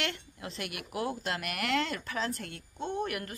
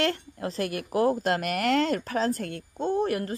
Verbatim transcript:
요색 있고 그 다음에 파란색 있고 연두